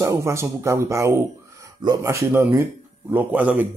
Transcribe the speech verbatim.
ça ou façon pour qu'à préparer l'autre marché dans nuit l'on croise avec